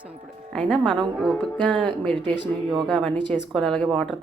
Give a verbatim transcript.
అయినా మనం ఓపికగా మెడిటేషన్ యోగా అవన్నీ చేసుకోవాలి. అలాగే వాటర్